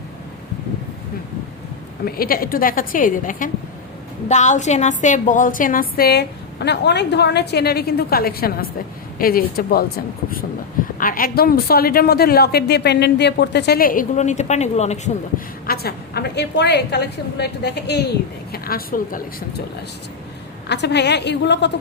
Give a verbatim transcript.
আমি এটা একটু দেখাচ্ছি, এই যে দেখেন ডাল চেন আছে, বল চেন আছে, মানে অনেক ধরনের চেনেরই কিন্তু কালেকশন আছে। এই যে এটা বল চেন খুব সুন্দর, আর একদম সলিডের মধ্যে লকেট দিয়ে পেন্ডেন্ট দিয়ে পড়তে চাইলে এগুলো নিতে পারেন, এগুলো অনেক সুন্দর। আচ্ছা আমরা এরপরে কালেকশনগুলো একটু দেখে, এই দেখেন আসল কালেকশন চলে আসছে। আচ্ছা ভাইয়া এগুলো কত